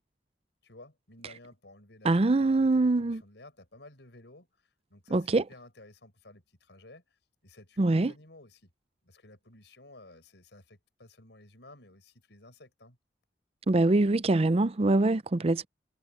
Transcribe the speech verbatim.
Tu vois? Mine de rien, pour enlever la pour arrêter la Ah! pollution de l'air, tu as pas mal de vélos, donc ça, c'est OK. hyper intéressant pour faire les petits trajets et ça tue moins Ouais. d'animaux aussi. Parce que la pollution, heu, c'est ça affecte pas seulement les humains, mais aussi tous les insectes, hein. Bah, oui, oui, carrément. Ouais, ouais, complète